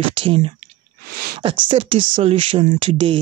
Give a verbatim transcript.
fifteen. Accept this solution today.